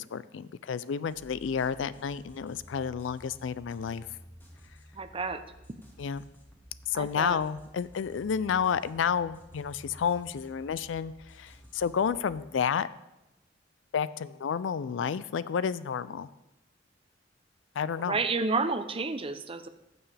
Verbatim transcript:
working because we went to the E R that night and it was probably the longest night of my life. I bet. Yeah. So I now, and, and then now, now, you know, she's home, she's in remission. So going from that back to normal life, like what is normal? I don't know. Right, your normal changes, does it?